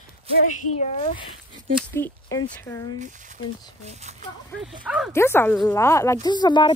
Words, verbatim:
We're here. This is the intern. intern. There's a lot. Like, this is a lot of